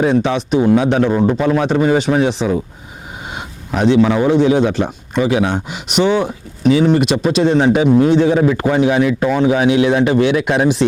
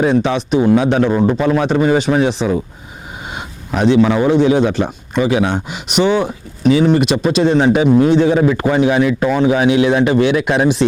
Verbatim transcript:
ఎంత ఆస్తి ఉన్నా దాన్ని రెండు రూపాయలు మాత్రమే ఇన్వెస్ట్మెంట్ చేస్తారు. అది మన వాళ్ళకి తెలియదు అట్లా, ఓకేనా. సో నేను మీకు చెప్పొచ్చేది ఏంటంటే మీ దగ్గర బిట్ కాయిన్ కానీ, టోన్ కానీ లేదంటే వేరే కరెన్సీ